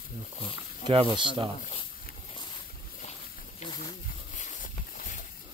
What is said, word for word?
Gaba stop.